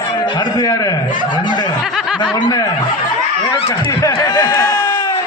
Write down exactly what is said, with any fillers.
அடுத்து யாரு? ரெண்டு ஒண்ணு